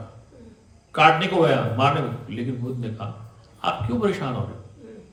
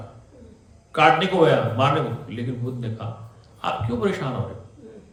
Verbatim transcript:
काटने को गया, मारने को, लेकिन बुद्ध ने कहा आप क्यों परेशान हो रहे हो?